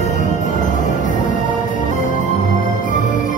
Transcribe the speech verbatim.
(no speech)